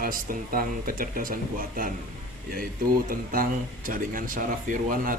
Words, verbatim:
tentang kecerdasan buatan, yaitu tentang jaringan saraf tiruan